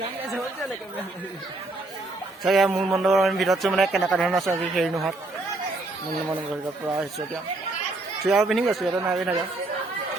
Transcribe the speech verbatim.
চাগে মোৰ মণ্ডপৰ ভিতৰত মানে কেনেকুৱা ধৰণৰ আছে আজি হেৰি নোহোৱাত মোৰ মণ্ডপৰ ভিতৰত পৰা আহিছোঁ এতিয়া চুৱেটাৰ পিন্ধি গৈছোঁ এটা নাই থাকে